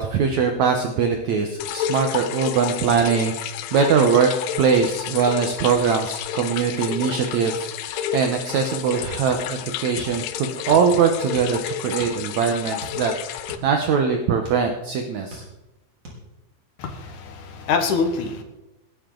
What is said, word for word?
future possibilities, smarter urban planning, better workplace wellness programs, community initiatives, and accessible health education could all work together to create environments that naturally prevent sickness. Absolutely.